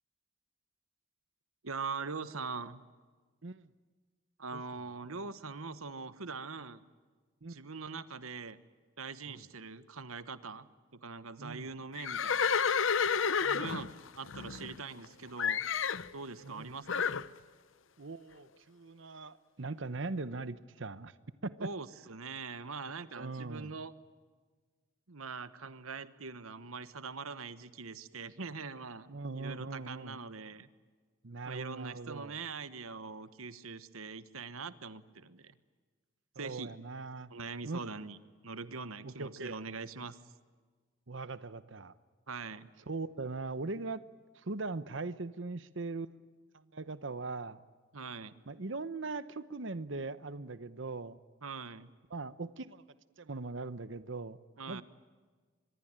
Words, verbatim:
いやー、りょうさん、うん。あどうしたの？のー、りょうさんのその普段うん。自分の中で大事にしてうん。る考え方とかなんか座右うん。の銘みたいな、そういうのあったら知りたいんですけど、どうですか？ありうん。ますか？おお、急な。なんか悩んでるな、力さん。そうっすね。まあなんかう自分ん。の、まあ考えっていうのがあんまり定まらない時期でして、まあうんいろいろ多感なうんうんので、うん。なまあいるほど、なるろんな人のね、ほど。アイディアを吸収していきたいなって思ってるんで、ぜそうやひな。お悩みうん。相談に乗るようなオッ気持ちでおケーオッケ願いします。ー。わかったわかった。はい。そうだな。俺が普段大切にしている考え方は、はい。まあ、いろんな局面であるんだけど、はい。まあ、大きいものかちっちゃいものまであるんだけど、まあ、はい。